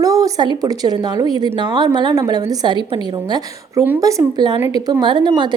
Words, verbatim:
எவ்வளோ சளி பிடிச்சிருந்தாலும் இது நார்மலாக நம்மளை வந்து சரி பண்ணிடுங்க. ரொம்ப சிம்பிளான டிப்பு. மருந்து மாத்திரை